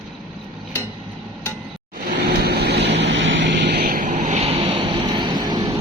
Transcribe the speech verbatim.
(no speech)